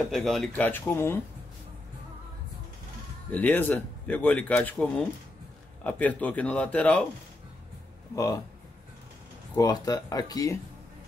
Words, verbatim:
Vai pegar um alicate comum, beleza? Pegou o alicate comum, apertou aqui na lateral, ó, corta aqui,